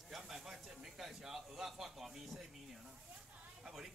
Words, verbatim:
两百块这没盖桥，鹅啊画大咪细咪尔啦，啊无你。